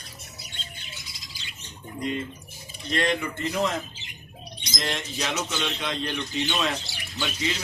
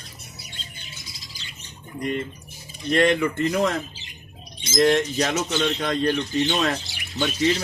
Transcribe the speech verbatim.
जी ये लुटीनो है, ये येलो कलर का ये लुटीनो है। मार्केट में